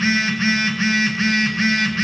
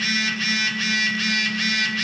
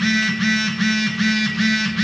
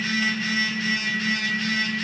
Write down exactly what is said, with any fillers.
(no speech)